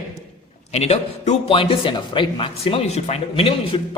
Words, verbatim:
And into two point is enough, right? Maximum you should find out, minimum you should